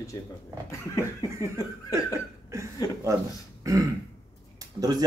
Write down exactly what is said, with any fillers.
Ладно. Друзья.